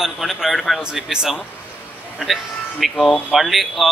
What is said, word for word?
అనుకోండి private finance ఇప్పిస్తాము. అంటే మీకు బండి